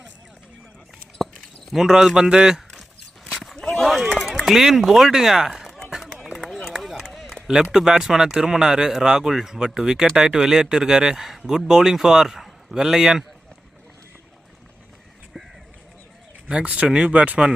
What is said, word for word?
மூன்றாவது பந்து clean போல்டுங்க. Left பேட்ஸ்மேனை திரும்பினார் ராகுல், பட் விக்கெட் ஆகிட்டு வெளியேட்டு இருக்காரு. Good bowling for Vellaiyan. Next new batsman